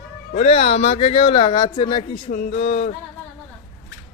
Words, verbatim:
ওরে আমাকে কেউ লাগাচ্ছে না, কি সুন্দর।